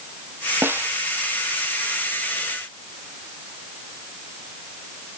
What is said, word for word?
(no speech)